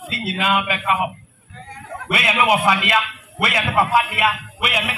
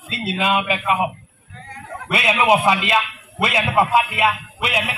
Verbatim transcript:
Nina beka ho. We ya me wo fadea, we ya me papa dea, we ya me